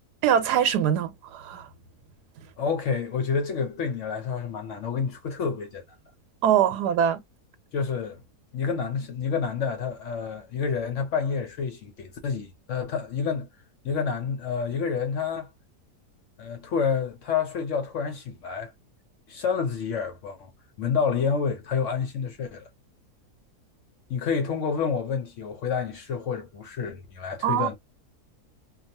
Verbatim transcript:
那要猜什么呢？OK，我觉得这个对你来说还是蛮难的。我给你出个特别简单的，哦，好的。就是一个男的是一个男的，他呃一个人他半夜睡醒给自己呃他一个一个男呃一个人他呃突然他睡觉突然醒来，扇了自己一耳光，闻到了烟味，他又安心的睡了。你可以通过问我问题，我回答你是或者不是，你来推哦，断。